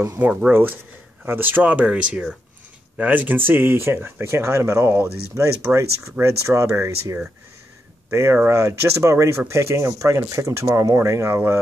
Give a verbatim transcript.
more growth are the strawberries here. Now, as you can see, you can't they can't hide them at all. These nice bright red strawberries here. They are uh, just about ready for picking. I'm probably going to pick them tomorrow morning. I'll uh,